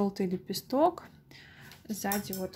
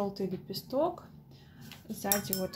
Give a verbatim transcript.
желтый лепесток. Сзади вот